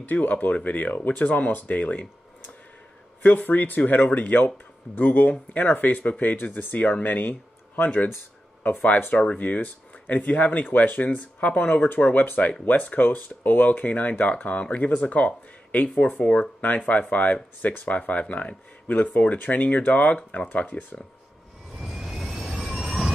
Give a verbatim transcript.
do upload a video, which is almost daily. Feel free to head over to Yelp, Google, and our Facebook pages to see our many hundreds of five-star reviews. And if you have any questions, hop on over to our website, west coast O L K nine dot com, or give us a call, eight four four, nine five five, six five five nine. We look forward to training your dog, and I'll talk to you soon.